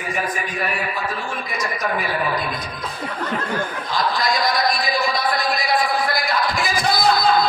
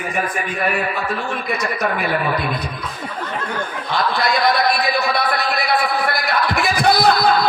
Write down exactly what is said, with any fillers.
जल से भी गए अदलूल के चक्कर में लड़के भी हाथ उठाइए वादा कीजिए जो खुदा से नहीं मिलेगा रसूल से लेंगे हाथ उठाइए इंशाअल्लाह।